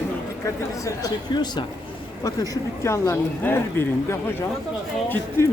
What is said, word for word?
dikkatinizi çekiyorsa bakın şu dükkanların her birinde hocam ciddi